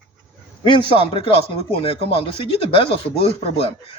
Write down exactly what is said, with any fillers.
Він сам прекрасно виконує команду сидіти без особливих проблем.